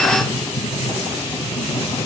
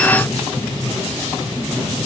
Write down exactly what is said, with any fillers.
(no speech)